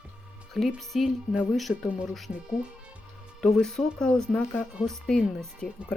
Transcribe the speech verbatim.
Хліб-сіль на вишитому рушнику – то висока ознака гостинності